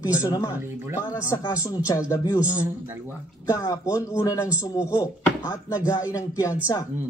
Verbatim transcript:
piso naman para sa kasong child abuse. Kahapon, una nang sumuko at naghain ng piyansa.